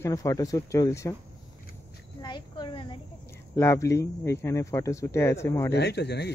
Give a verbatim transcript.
এখানে ফটোশুট চলছে, লাইভ করবে না, ঠিক আছে? লাভলি এখানে ফটোশুটে আছে মডেল।